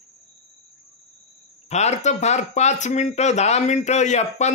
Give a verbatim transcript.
फार तर फार पाच मिनटं दहा मिनटं या